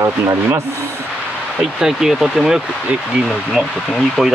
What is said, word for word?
となります。はい、体型がとてもよく、え銀の字もとてもいい声